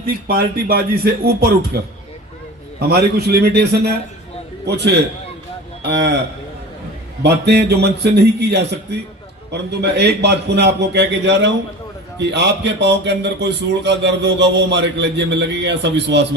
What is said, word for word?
राजनीतिक पार्टीबाजी से ऊपर उठकर हमारी कुछ लिमिटेशन है, कुछ बातें जो मंच से नहीं की जा सकती, परंतु मैं एक बात पुनः आपको कह के जा रहा हूं कि आपके पांव के अंदर कोई सूढ़ का दर्द होगा वो हमारे कलेजे में लगेगा, ऐसा विश्वास